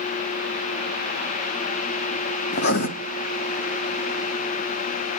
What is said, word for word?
(no speech)